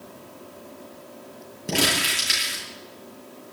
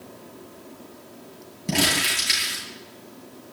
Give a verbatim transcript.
(no speech)